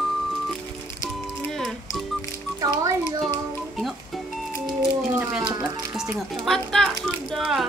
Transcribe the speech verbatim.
Hmm. Tolong. Tengok. Wow. Tengok dia punya coklat. Kasih tengok. Patah sudah.